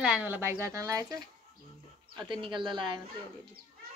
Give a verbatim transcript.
line वाला bike बात लगाए थे अते निकल ला लाया मतलब